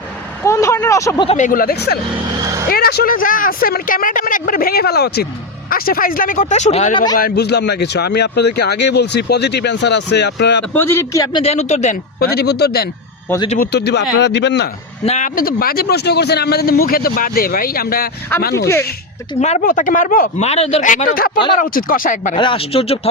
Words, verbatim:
কোন ধরনের অসভ্যতামি এগুলো দেখছেন? এর আসলে যা আছে মানে ক্যামেরাটা মানে একবারে ভেঙে ফেলা উচিত। আসছে ফাইজলামি করতে শুটিং এর নামে। আরে বাবা আমি বুঝলাম না কিছু, আমি আপনাদেরকে আগেই বলছি পজিটিভ অ্যানসার আছে, আপনারা পজিটিভ কি আপনি দেন উত্তর দেন, পজিটিভ উত্তর দেন। পজিটিভ উত্তর দিব আপনারা দিবেন না? না আপনি তো বাজে প্রশ্ন করছেন, আমরা কিন্তু মুখে তো বাদে ভাই, আমরা মানুষ। মারবো তাকে মারবো, মারো দরকার, একটা থাপ্পড় মারা উচিত কষা একবারে। আরে আশ্চর্য।